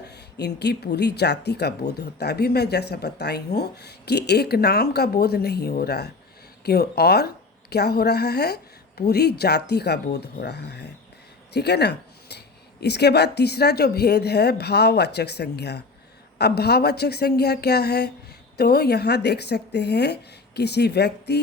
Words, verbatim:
इनकी पूरी जाति का बोध होता है। अभी मैं जैसा बताई हूँ कि एक नाम का बोध नहीं हो रहा है, क्यों, और क्या हो रहा है, पूरी जाति का बोध हो रहा है। ठीक है ना। इसके बाद तीसरा जो भेद है भाववाचक संज्ञा। अब भाववाचक संज्ञा क्या है, तो यहाँ देख सकते हैं किसी व्यक्ति